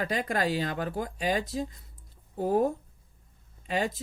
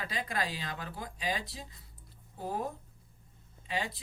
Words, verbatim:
attack कराइए यहाँ पर को एच ओ एच